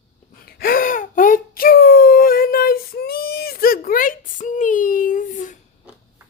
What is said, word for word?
Achoo! And I sneezed a great sneeze.